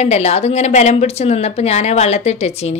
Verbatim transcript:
ഉണ്ടല്ലോ അതിങ്ങനെ ബലം പിടിച്ച് നിന്നപ്പോൾ ഞാൻ ആ വെള്ളത്തിട്ട് വെച്ചീന്.